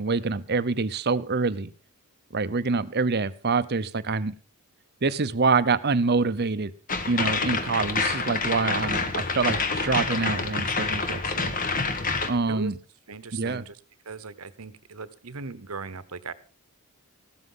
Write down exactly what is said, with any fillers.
waking up every day so early, right? Waking up every day at five thirty. It's like I, this is why I got unmotivated, you know, in college. This is like why I, I felt like dropping out when certain bits. It was Um, the strangest yeah. thing just because like I think let's even growing up like I